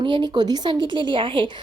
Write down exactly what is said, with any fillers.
यांनी कधी सांगितलेली आहे